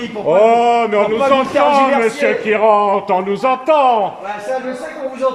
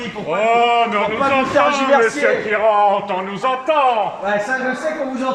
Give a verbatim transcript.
Oh, mais on nous entend, monsieur Tirante, on nous entend. Ouais, ça je sais qu'on vous entend.